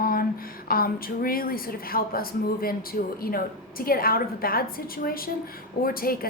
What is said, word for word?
on um, to really sort of help us move into, you know, to get out of a bad situation or take us